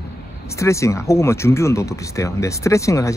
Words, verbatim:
스트레칭, 혹은 뭐 준비 운동도 비슷해요. 근데 스트레칭을 하시